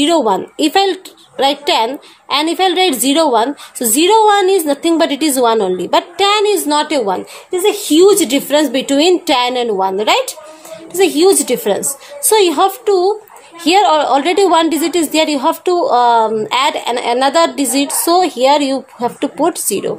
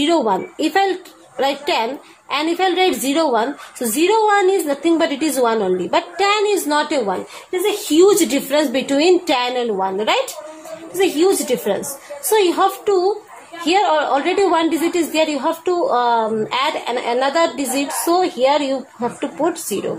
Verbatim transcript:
zero one. If I'll write ten and if I'll write zero one, so zero one is nothing but it is one only, but ten is not a one. There's a huge difference between ten and one, right? There's a huge difference. So you have to, here already one digit is there, you have to um, add an, another digit, so here you have to put zero.